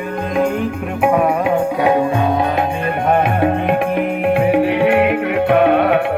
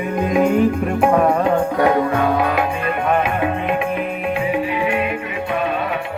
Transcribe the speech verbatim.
कृपा करुणा